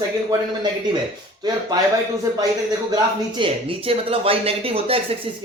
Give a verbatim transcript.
second quadrant में negative है, तो यार पाई बाय टू से पाई तक देखो ग्राफ नीचे है, नीचे मतलब वाई नेगेटिव होता है एक्स एक्सिस